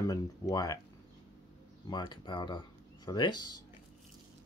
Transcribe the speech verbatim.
and white mica powder for this.